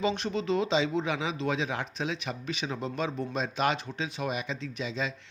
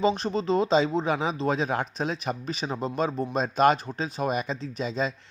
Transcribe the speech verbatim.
বংশোদ্ভূত তাইমুর রানা দু হাজার আট সালে ছাব্বিশে নভেম্বর মুম্বাইয়ের তাজ হোটেল সহ একাধিক জায়গায়